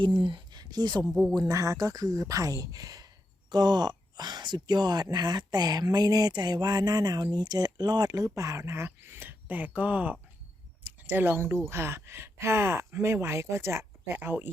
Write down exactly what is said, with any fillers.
ดินที่สมบูรณ์นะคะก็คือไผ่ก็สุดยอดนะคะแต่ไม่แน่ใจว่าหน้าหนาวนี้จะรอดหรือเปล่านะคะแต่ก็จะลองดูค่ะถ้าไม่ไหวก็จะไปเอาอีก